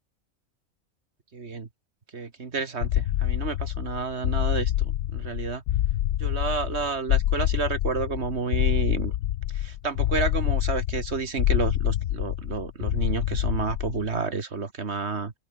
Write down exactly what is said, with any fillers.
Qué bien, qué, qué interesante. A mí no me pasó nada, nada de esto, en realidad. Yo la, la, la escuela sí la recuerdo como muy... Tampoco era como, sabes, que eso dicen que los, los, los, los- los niños que son más populares o los que más